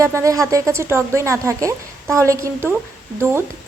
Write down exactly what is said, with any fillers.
আপনাদের হাতের কাছে টক দই না থাকে তাহলে কিন্তু দুধ